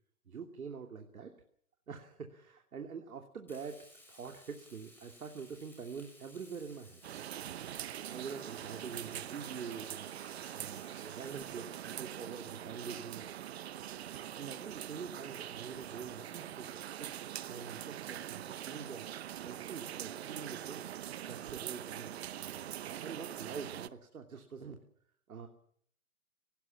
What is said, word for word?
You came out like that? and and after that thought hits me, I start noticing penguins everywhere in my head. Uh, you know, in magazines, videos, and, and random clips people forward and family groups. And every day I I was doing nothing to check my phone and check check and see the and see like see the same. That's the whole point. And and not loud, not extra, just present. Uh,